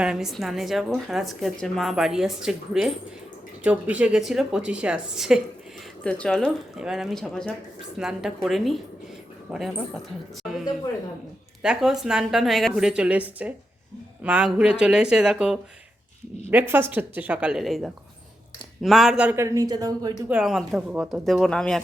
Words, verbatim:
আমি স্নানে যাব। আর আজকে হচ্ছে মা বাড়ি আসছে ঘুরে, চব্বিশে গেছিলো পঁচিশে আসছে। তো চলো এবার আমি ঝপাঝপ স্নানটা করে নিই, পরে আবার কথা হচ্ছে। দেখো স্নান টান হয়ে গেছে, ঘুরে চলে এসছে মা, ঘুরে চলে এসে দেখো ব্রেকফাস্ট হচ্ছে সকালের। এই দেখো মার দরকার নিচে দেখো কইটুকু, আমার দেখো কত দেবো না আমি।